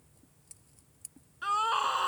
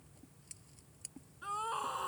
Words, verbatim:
(no speech)